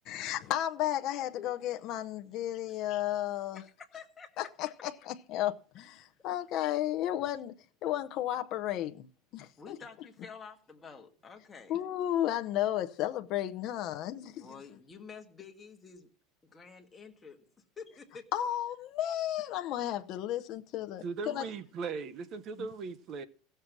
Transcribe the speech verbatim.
I'm back. I had to go get my video. Okay, it wasn't it wasn't cooperating. We thought you fell off the boat. Okay. Ooh, I know it's celebrating, huh? Well, you missed Big Easy's grand entrance. Oh man, I'm gonna have to listen to the to the replay. I... Listen to the replay.